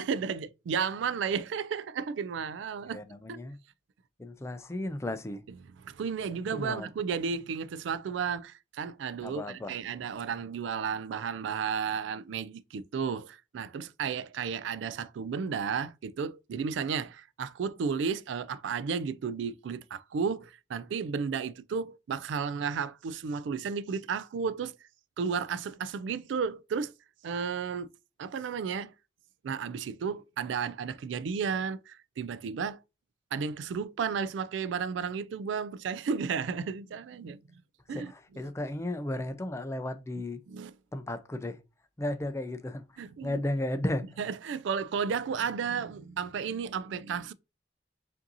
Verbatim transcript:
Udah zaman lah ya. Makin mahal. Ya namanya inflasi, inflasi. Aku ini juga bang, aku jadi keinget sesuatu bang. Kan aduh apa, apa? Kayak ada orang jualan bahan-bahan magic gitu. Nah terus kayak kayak ada satu benda gitu. Jadi misalnya aku tulis uh, apa aja gitu di kulit aku. Nanti benda itu tuh bakal ngehapus semua tulisan di kulit aku. Terus keluar asap-asap gitu. Terus um, apa namanya? Nah abis itu ada ada kejadian. Tiba-tiba ada yang kesurupan habis pakai barang-barang itu bang, percaya nggak? Caranya itu kayaknya barang itu nggak lewat di tempatku deh, nggak ada kayak gitu, nggak ada nggak ada. Kalau kalau di aku ada, sampai ini sampai kasus